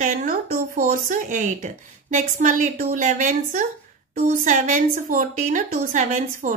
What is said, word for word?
ten, two fours, eight. Next malli two elevens, two sevens, fourteen, two sevens, fourteen.